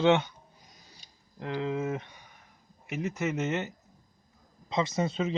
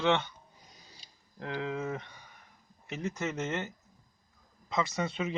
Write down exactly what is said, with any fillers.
elli T L'ye park sensörü